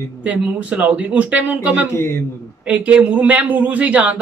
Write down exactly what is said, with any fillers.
ते मूर सलाउद्दीन, उस टाइम उनको मैं ए के मूरू मैं मूरू से ही जानता